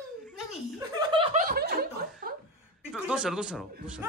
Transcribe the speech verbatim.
何？ちょっと。どうしたのどうしたのどうしたの？